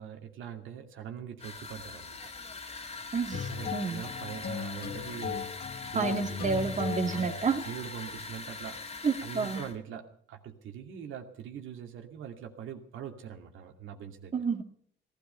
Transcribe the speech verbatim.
ఆహ్, ఎట్లా అంటే సడెన్‌గా ఇట్లా వచ్చి పడ్డారండి. సడెన్‌గా పై ఆహ్, ఏంటది దేవుడు పైనుంచి దేవుడు పంపించినట్టా? దేవుడు పంపించినట్టు అట్లా అబ్బా! అనుకోని అండి. ఇట్లా అటు తిరిగి, ఇలా తిరిగి చూసేసరికి వాళ్ళిట్లా పడి పడొచ్చారనమాట నా బెంచ్ దగ్గర.